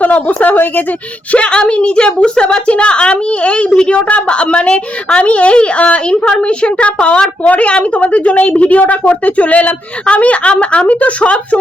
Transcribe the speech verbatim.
মতন অবস্থা হয়ে গেছে, সে আমি নিজে বুঝতে পারছি না। আমি এই ভিডিওটা মানে আমি এই ইনফরমেশনটা পাওয়ার পরে আমি তোমাদের জন্য এই ভিডিওটা করতে চলে এলাম। আমি আমি তো সব